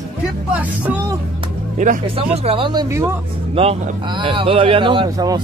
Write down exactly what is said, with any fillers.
¿Qué pasó? Mira. ¿Estamos grabando en vivo? No, ah, eh, todavía no. Estamos